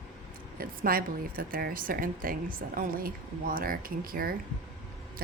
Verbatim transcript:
It's my belief that there are certain things that only water can cure.